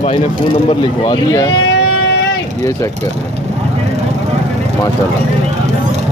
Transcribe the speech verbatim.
भाई ने phone number लिखवा दिया है, ये चेक कर माशाल्लाह।